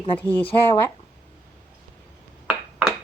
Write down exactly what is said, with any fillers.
นาทีแช่ไว้